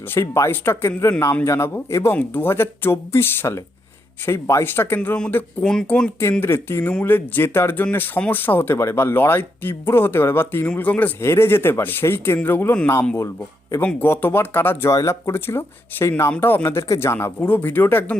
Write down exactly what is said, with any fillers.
সেই বাইশটা কেন্দ্রের নাম জানাবো এবং দু হাজার চব্বিশ সালে সেই বাইশটা কেন্দ্রের মধ্যে কোন কোন কেন্দ্রে তৃণমূলের জেতার জন্য সমস্যা হতে পারে বা লড়াই তীব্র হতে পারে বা তৃণমূল কংগ্রেস হেরে যেতে পারে সেই কেন্দ্রগুলোর নাম বলবো এবং গতবার কারা জয়লাভ করেছিল সেই নামটাও আপনাদেরকে জানাবো। পুরো ভিডিওটা একদম